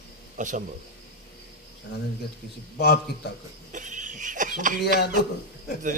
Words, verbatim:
असंभव। किसी बाप की ताकत सुन लिया तो